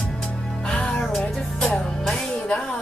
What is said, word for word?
I already felt made up.